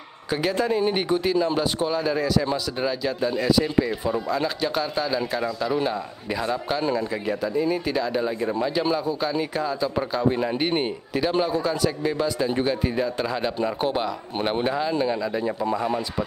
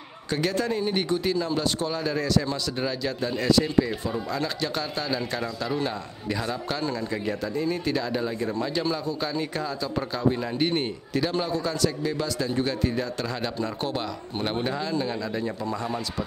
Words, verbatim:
Kegiatan ini diikuti enam belas sekolah dari S M A Sederajat dan S M P, Forum Anak Jakarta dan Karang Taruna. Diharapkan dengan kegiatan ini tidak ada lagi remaja melakukan nikah atau perkawinan dini, tidak melakukan seks bebas dan juga tidak terhadap narkoba. Mudah-mudahan dengan adanya pemahaman seperti